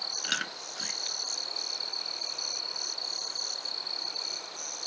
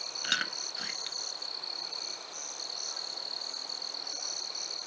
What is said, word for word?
(no speech)